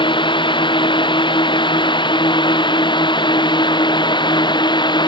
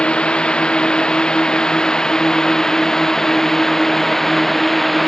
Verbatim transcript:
(no speech)